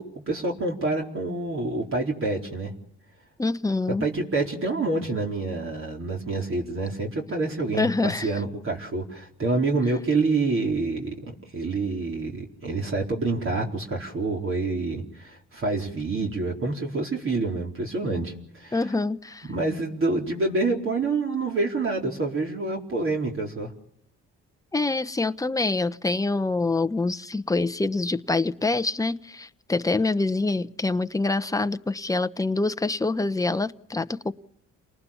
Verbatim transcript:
o pessoal compara com o, o pai de pet, né? O Uhum. pai de pet tem um monte na minha, nas minhas redes, né? Sempre aparece alguém passeando com o cachorro. Tem um amigo meu que ele, ele, ele sai para brincar com os cachorros, aí faz vídeo, é como se fosse filho mesmo, impressionante. Uhum. Mas do- de bebê reborn eu não, não vejo nada, eu só vejo é, polêmica só. É, sim, eu também. Eu tenho alguns assim, conhecidos de pai de pet, né? Tem até minha vizinha, que é muito engraçado, porque ela tem duas cachorras e ela trata com